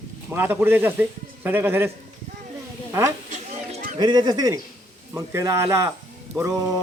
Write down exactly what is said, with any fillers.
मग आता कुठे जायचं असते संध्याकाळ झाल्यास हां घरी जायचं असते की नाही. मग त्याला आला बरोबर